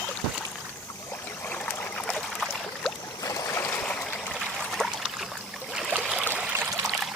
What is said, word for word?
(no speech)